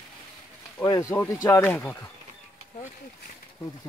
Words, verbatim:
Oye, salty çare kaka. Salty. Salty.